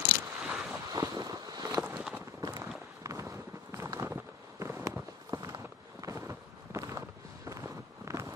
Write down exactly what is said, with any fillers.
(no speech)